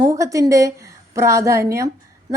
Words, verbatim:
സമൂഹത്തിൻ്റെ പ്രാധാന്യം